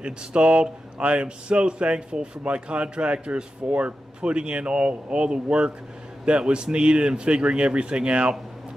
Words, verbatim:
installed. I am so thankful for my contractors for putting in all, all the work that was needed and figuring everything out.